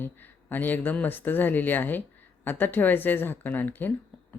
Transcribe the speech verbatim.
आणि एकदम मस्त झालेली आहे. आता ठेवायचं आहे झाकण आणखीन